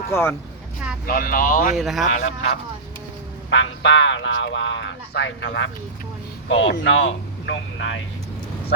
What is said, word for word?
ก่อนร้อนร้อนนี่นะครับมาแล้วครับปังป้าลาวาไส้ทะลักกรอบนอกนุ่มใน